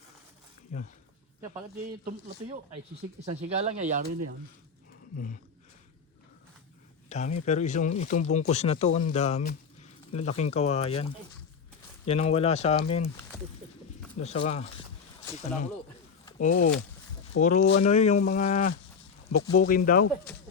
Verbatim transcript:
Yeah. Kaya pag natuyo, ay sisig, isang siga lang, yari na yan. Hmm. Dami, pero isang, itong bungkus na to, ang dami. Lalaking kawayan. Yan ang wala sa amin. Doon sa... Dito lang ulo. Oo. Puro ano yung mga bukbukin daw.